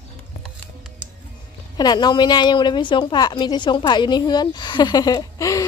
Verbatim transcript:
ขนาดน้องไม่น่ายังไม่ได้ไปส่งพระมีแต่ส่งพระอยู่ในเฮือน